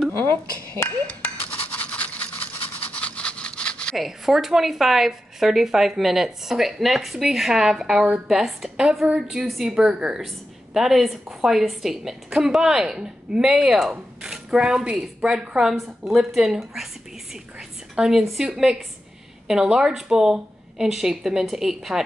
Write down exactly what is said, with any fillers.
Okay. Okay, four twenty-five, thirty-five minutes. Okay, next we have our best ever juicy burgers. That is quite a statement. Combine mayo, ground beef, breadcrumbs, Lipton recipe secrets, onion soup mix in a large bowl and shape them into eight patties.